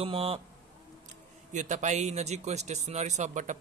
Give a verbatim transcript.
म यो तपाईँ नजिकको स्टेसनरी सपबाट